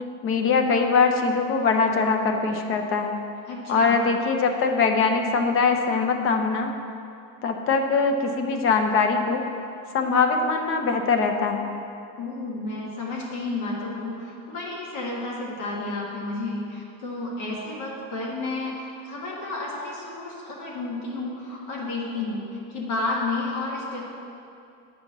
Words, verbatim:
Media कई बार चीजों को बढ़ा-चढ़ा कर पेश करता है। अच्छा। और देखिए, जब तक वैज्ञानिक समुदाय सहमत ना हो ना, तब तक किसी भी जानकारी को संभावित मानना बेहतर रहता है। ओह! मैं समझ गई इन बातों को। बड़ी ही सरलता से बता दिया आपने मुझे। तो ऐसे वक़्त पर मैं खबर का असली सोर्स अगर ढूँढती हूँ और देखती हूँ कि बाद में और स्टेप